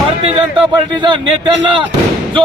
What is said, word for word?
भारतीय जनता पार्टीच्या नेत्यांना जो